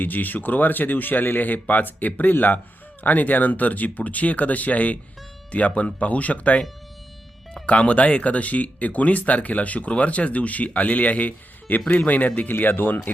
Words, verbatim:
जी शुक्रवारच्या दिवशी आलेली आहे पाच एप्रिलला, आणि त्यानंतर जी पुढची एकादशी आहे ती आपण पाहू शकताय कामदा एकादशी एकोणीस तारखेला शुक्रवारच्याच दिवशी आलेली आहे. एप्रिल महिन्यात देखील या दोन